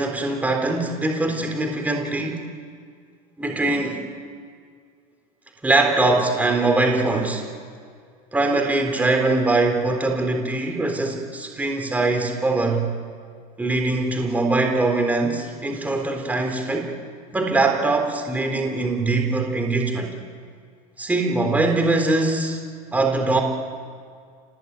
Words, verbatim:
Perception patterns differ significantly between laptops and mobile phones, primarily driven by portability versus screen size power, leading to mobile dominance in total time spent, but laptops leading in deeper engagement. See, mobile devices are the dominant